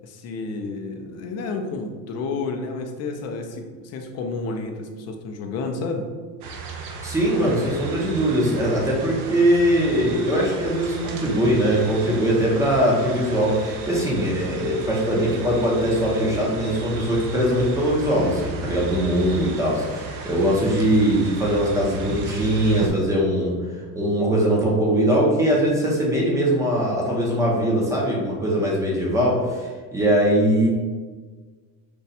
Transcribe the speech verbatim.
esse, né, um controle, né? Mas ter essa, esse senso comum ali entre as pessoas que estão jogando, sabe? Sim, mano, sem sombra de dúvidas. É, até porque eu acho que às vezes contribui, né? Contribui até para o visual. Porque assim, é, particularmente quando pode ter só fechado, eu sou uma pessoa que preza muito pelo visual, assim, tá ligado? Do mundo e tal. Eu gosto de, de fazer umas casas bonitinhas, fazer um, uma coisa não tão poluída, algo que às vezes se assemelhe mesmo a, a talvez uma vila, sabe? Uma coisa mais medieval. E aí